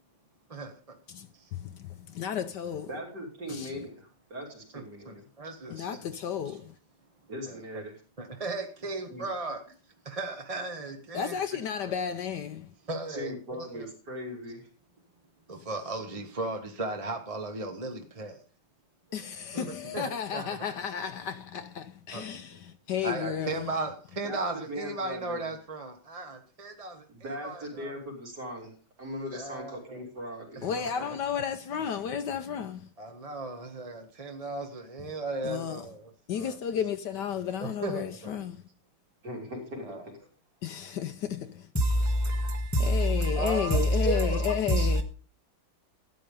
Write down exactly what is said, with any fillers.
Not a toad. That's his teammate. That's his teammate. Not the toad. Isn't it? King Frog. That's actually not a bad name. King Frog is crazy. If uh, O G Frog decided to hop all of your lily pad. Hey, I girl. Ten dollars. Ten dollars. If anybody know where that's from, I got ten dollars. That's the name of the song. I'm gonna do the song called King Frog. Wait, I don't know where that's from. Where's that from? I know. I got ten dollars for anybody else. Well, you can still give me ten dollars, but I don't know where it's from. Hey, hey, hey, hey.